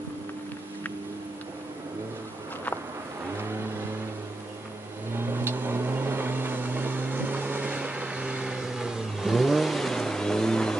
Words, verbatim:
(no speech)